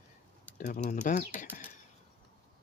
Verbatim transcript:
Devil on the back.